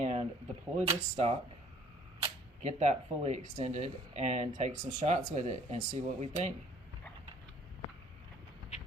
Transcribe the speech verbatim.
and deploy this stock, get that fully extended, and take some shots with it and see what we think.